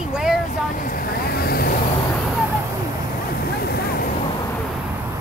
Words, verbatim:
he wears on his crown.